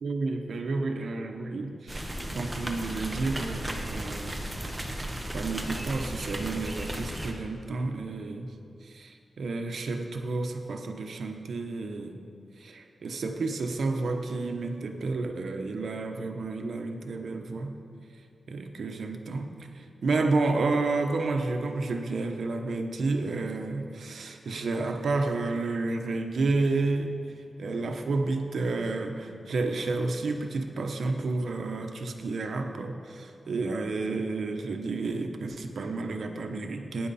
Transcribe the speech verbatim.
Oui, oui, beh, oui, oui, heu, oui. Comme vous venez de le dire, heu, la nourriture socialement médiatrice depuis longtemps et heu, j'aime trop sa façon de chanter et et c'est plus sa voix qui m'interpelle. Heu, il a vraiment il a une très belle voix et que j'aime tant. Mais bon, euh, comme je, comme je, je, je l'avais dit, euh, j'ai, à part euh, le reggae, euh, l'afrobeat, euh, j'ai, j'ai aussi une petite passion pour euh, tout ce qui est rap. Et, euh, et je dirais principalement le rap américain.